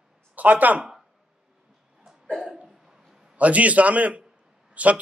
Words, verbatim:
खत्म। हजी सामे